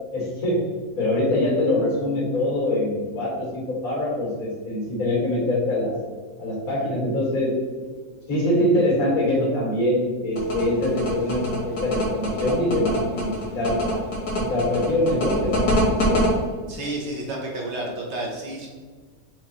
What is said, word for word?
Este, pero ahorita ya te lo resume todo en cuatro o cinco párrafos, este, sin tener que meterte a las, a las páginas. Entonces, sí, sí es interesante que eso también, eh, que entres en una conciencia de información y de utilizar cualquier negocio. Sí, sí, sí, está espectacular, total, sí.